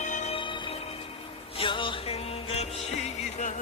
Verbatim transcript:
여행 갑시다.